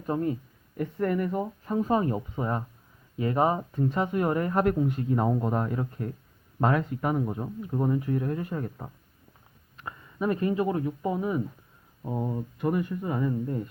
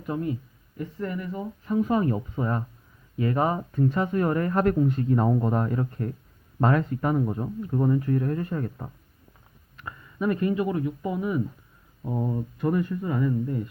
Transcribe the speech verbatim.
점이 에스엔에서 상수항이 없어야 얘가 등차 수열의 합의 공식이 나온 거다 이렇게 말할 수 있다는 거죠. 그거는 주의를 해주셔야겠다. 그 다음에 개인적으로 육 번은 어 저는 실수를 안 했는데